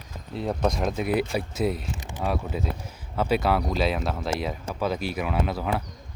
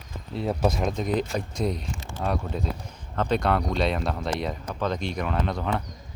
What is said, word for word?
ਇਹ ਆਪਾਂ ਛੱਡ ਗਏ ਇੱਥੇ ਆਹ ਖੁੱਡੇ 'ਤੇ ਆਪੇ ਕਾਂ ਕੂ ਲੈ ਜਾਂਦਾ ਹੁੰਦਾ ਯਾਰ, ਆਪਾਂ ਤਾਂ ਕੀ ਕਰਾਉਣਾ ਇਹਨਾਂ ਤੋਂ ਹੈ ਨਾ।